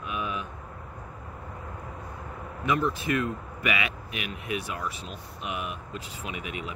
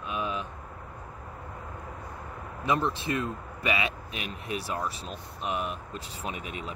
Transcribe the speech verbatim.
uh, number two bat in his arsenal, uh, which is funny that he left